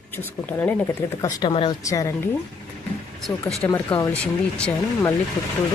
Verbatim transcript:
చూసుకుంటానండి. నాకు అయితే కస్టమర్ వచ్చారండి. సో కస్టమర్ కావాల్సింది ఇచ్చాను. మళ్ళీ కుట్టుడు